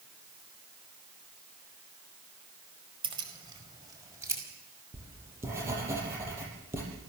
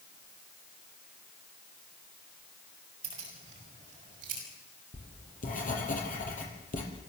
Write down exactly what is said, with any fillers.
(no speech)